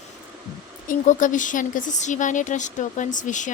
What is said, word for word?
ఇంకొక విషయానికి వస్తే శ్రీవాణి ట్రస్ట్ టోకన్స్ విషయానికి